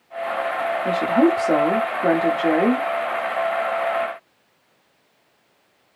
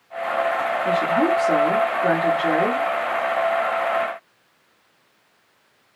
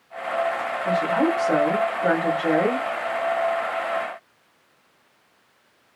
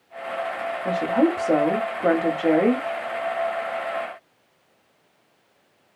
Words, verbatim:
I should hope so, grunted Jerry.